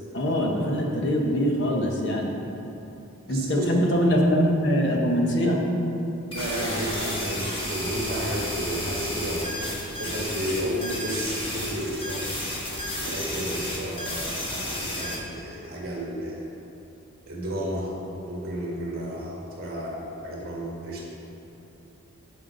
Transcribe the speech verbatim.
آه، لا، لأ ده ليّا كبير خالص يعني. أنت بس بتحب طب الأفلام الرومانسية؟ بقى مش مش موجودة حاجة رومانسية بشكل أو باسم كبير خالص، لكن آه، يعني حاجة ال- الدراما ممكن ممكن أتفرج على حاجة دراما قشطة.